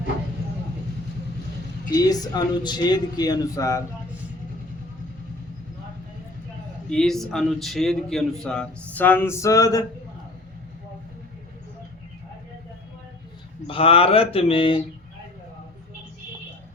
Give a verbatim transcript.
इस अनुच्छेद के अनुसार इस अनुच्छेद के अनुसार संसद भारत में